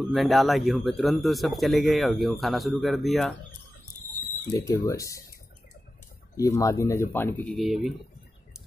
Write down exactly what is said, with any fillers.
मैंने डाला गेहूँ पे, तुरंत तो सब चले गए और गेहूँ खाना शुरू कर दिया। देखिए बस ये मादी ने जो पानी पी के गई अभी।